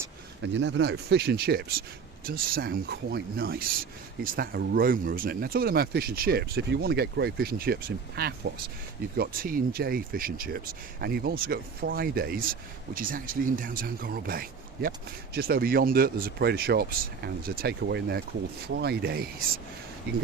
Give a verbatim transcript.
And you never know, fish and chips does sound quite nice. It's that aroma, isn't it? Now, talking about fish and chips, if you want to get great fish and chips in Paphos, you've got T and J Fish and Chips, and you've also got Fridays, which is actually in downtown Coral Bay. Yep, just over yonder, there's a parade of shops, and there's a takeaway in there called Fridays.